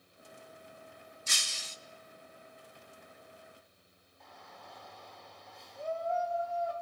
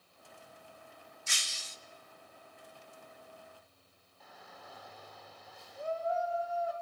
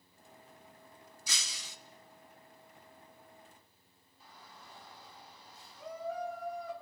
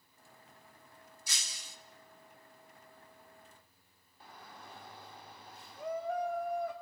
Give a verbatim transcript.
(no speech)